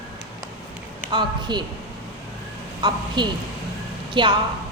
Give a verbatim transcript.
आखिर अभी क्या